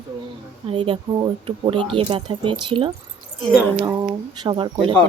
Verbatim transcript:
আর এই দেখো একটু পড়ে গিয়ে ব্যথা পেয়েছিল, ওই জন্য সবার কোলে